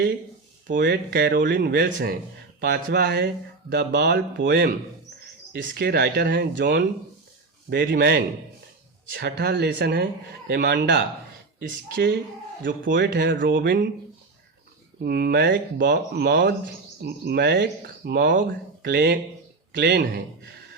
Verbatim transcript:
Poet Caroline Wales हैं। पांचवा है द बॉल पोएम, इसके राइटर हैं जॉन बेरीमैन। छठा लेसन है एमांडा, इसके जो पोएट हैं रॉबिन मैकमॉग मैकमॉग क्लेन क्लेन हैं।